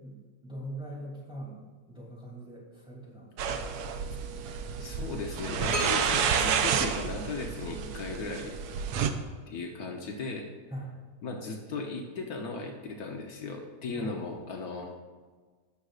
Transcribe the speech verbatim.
どのぐらいの期間、どんな感じでされてたんですか？そうですね、何ヶ月にいっかいぐらいっていう感じで、はい、まあずっと行ってたのは行ってたんですよ。っていうのも、あの